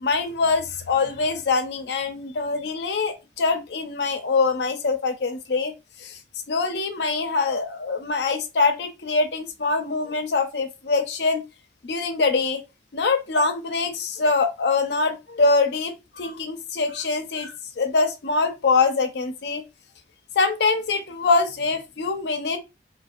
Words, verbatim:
Mine was always running and uh, relay chugged in my oh, myself, I can say. Slowly, my, uh, my I started creating small movements of reflection during the day. Not long breaks, uh, uh, not uh, deep thinking sections. It's the small pause, I can say. Sometimes it was a few minutes